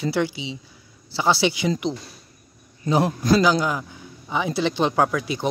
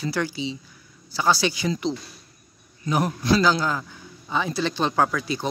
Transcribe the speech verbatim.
thirty saka section two no ng uh, uh, intellectual property code.